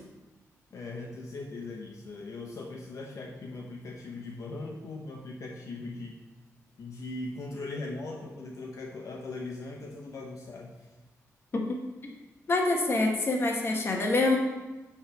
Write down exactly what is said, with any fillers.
É, eu tenho certeza disso. Eu só preciso achar aqui meu aplicativo de banco, meu aplicativo de, de controle remoto para poder trocar a televisão e tá tudo bagunçado. Vai dar certo, você vai se achar, não é mesmo?